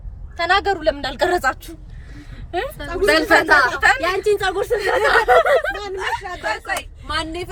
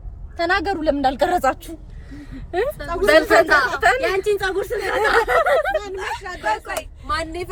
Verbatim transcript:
ተናገሩ ለምን እንዳልቀረጻችሁ እ ጸጉር ያንቺን ጸጉር ስለታ ማን